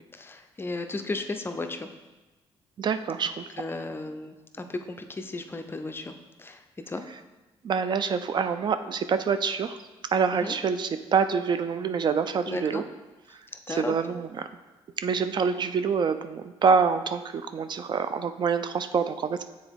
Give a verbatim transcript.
et heu, tout ce que je fais, c'est en voiture. D'accord, je Donc comprends. heu, un peu compliqué si je prenais pas de voiture. Et toi? Bah, là, j'avoue alors moi, j'ai pas de voiture. À l'heure Mmh. actuelle, j'ai pas de vélo non plus, mais j'adore faire du vélo. D'accord. C'est Top. vraiment, heu mais j'aime faire le du vélo, heu, bon, pas en tant que, comment dire, heu, en tant que moyen de transport, donc en fait